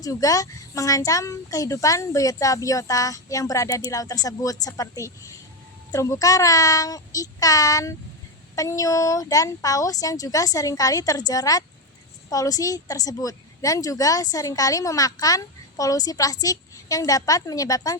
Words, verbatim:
juga mengancam kehidupan biota-biota yang berada di laut tersebut seperti terumbu karang, ikan, penyu, dan paus yang juga seringkali terjerat polusi tersebut dan juga seringkali memakan polusi plastik yang dapat menyebabkan